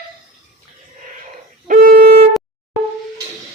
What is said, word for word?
(no speech)